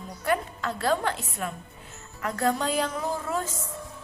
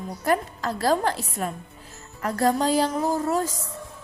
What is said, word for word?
menemukan agama Islam, agama yang lurus,